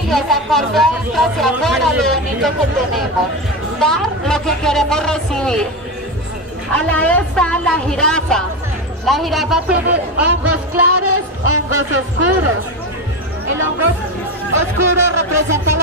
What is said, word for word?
Esa carga hacia afuera, lo bonito que tenemos. Dar lo que queremos recibir. A la vez está la jirafa. La jirafa tiene hongos claros, hongos oscuros. El hongo oscuro representa la